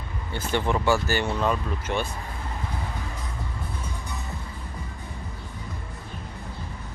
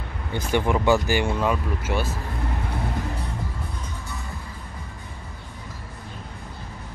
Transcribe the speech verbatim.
Este vorba de un alb lucios.